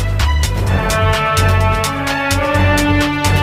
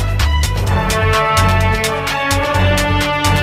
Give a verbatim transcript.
(no speech)